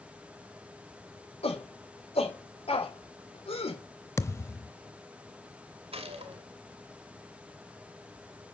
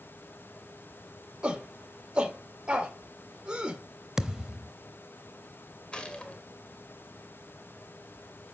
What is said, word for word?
(no speech)